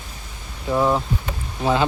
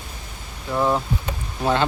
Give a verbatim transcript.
તો અમારા